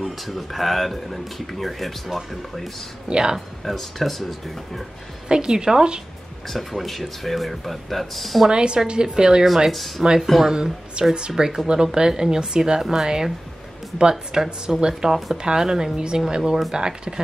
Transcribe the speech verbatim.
to the pad and then keeping your hips locked in place. Yeah. As Tessa is doing here. Thank you, Josh. Except for when she hits failure, but that's... When I start to hit failure, my, my form starts to break a little bit, and you'll see that my butt starts to lift off the pad, and I'm using my lower back to kind